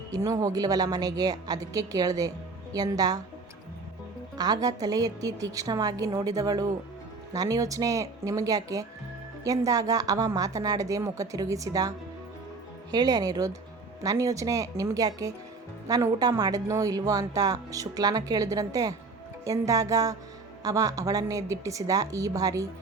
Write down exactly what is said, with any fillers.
ಇನ್ನೂ ಹೋಗಿಲ್ವಲ್ಲ ಮನೆಗೆ, ಅದಕ್ಕೆ ಕೇಳಿದೆ ಎಂದ. ಆಗ ತಲೆ ಎತ್ತಿ ತೀಕ್ಷ್ಣವಾಗಿ ನೋಡಿದವಳು, ನನ್ನ ಯೋಚನೆ ನಿಮಗ್ಯಾಕೆ ಎಂದಾಗ ಅವ ಮಾತನಾಡದೆ ಮುಖ ತಿರುಗಿಸಿದ. ಹೇಳಿ ಅನಿರುದ್ಧ್, ನನ್ನ ಯೋಚನೆ ನಿಮಗ್ಯಾಕೆ? ನಾನು ಊಟ ಮಾಡಿದ್ನೋ ಇಲ್ವೋ ಅಂತ ಶುಕ್ಲಾನ ಕೇಳಿದ್ರಂತೆ ಎಂದಾಗ ಅವ ಅವಳನ್ನೇ ದಿಟ್ಟಿಸಿದ. ಈ ಬಾರಿ